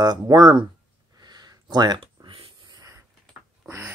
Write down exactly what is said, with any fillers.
uh, worm clamp.